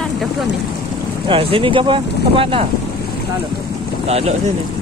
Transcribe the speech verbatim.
Ke sini ke apa? Ke mana? Taluk. Taluk sini.